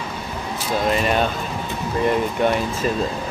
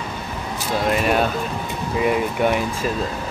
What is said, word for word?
So right now we're going to the